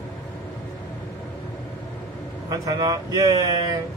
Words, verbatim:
完成了，耶！